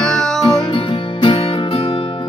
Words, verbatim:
(no speech)